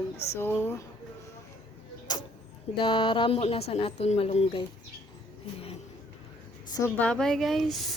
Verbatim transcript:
So daramo na sa aton malunggay. Ayan. So bye bye guys.